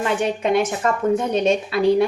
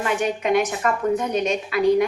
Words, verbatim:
माझ्या इतक्या नाही अशा कापून झालेल्या आहेत आणि ना